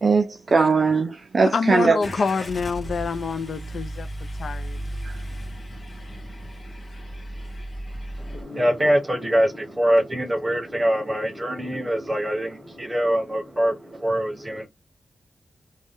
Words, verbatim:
It's going. That's I'm kind on of low carb now that I'm on the tirzepatide. Yeah, I think I told you guys before. I think the weird thing about my journey was like I did keto and low carb before it was even